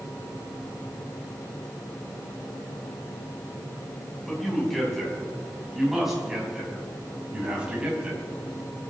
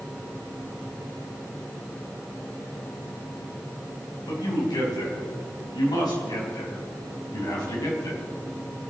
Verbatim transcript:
But you will get there. You must get there. You have to get there.